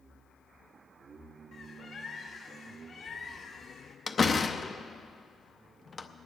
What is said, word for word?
(no speech)